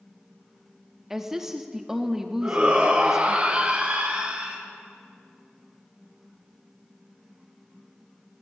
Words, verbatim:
As this is the only Woozy that was up.